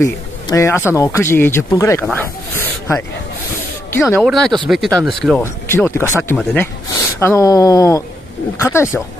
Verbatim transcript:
えー、朝のくじじゅっぷんくらいかな。はい。昨日ね、オールナイト滑ってたんですけど、昨日っていうかさっきまでね、あのー、硬いですよ。